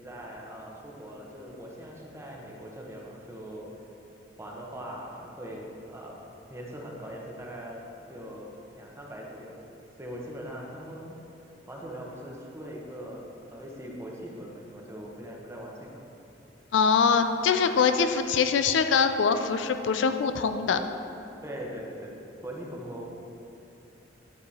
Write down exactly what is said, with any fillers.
在呃出国了，就是我现在是在美国这边嘛，就玩的话会呃也是很短，也是大概就两三百左右，所以我基本上他们王者荣耀不是出了一个呃类似于国际服的东西嘛，就不太不太玩这个。哦，就是国际服其实是跟国服是不是互通的？对对对，国际服